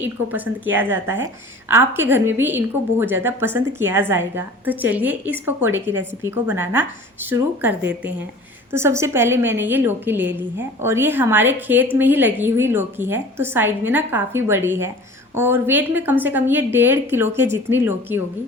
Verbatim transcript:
इनको पसंद किया जाता है, आपके घर में भी इनको बहुत ज़्यादा पसंद किया जाएगा। तो चलिए इस पकोड़े की रेसिपी को बनाना शुरू कर देते हैं। तो सबसे पहले मैंने ये लौकी ले ली है और ये हमारे खेत में ही लगी हुई लौकी है, तो साइज में ना काफ़ी बड़ी है और वेट में कम से कम ये डेढ़ किलो के जितनी लौकी होगी।